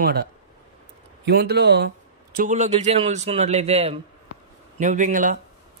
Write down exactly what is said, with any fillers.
అనమాట. ఈ వంతులో చూపుల్లో గెలిచిన తెలుసుకున్నట్లయితే నెవ్ పింగళ,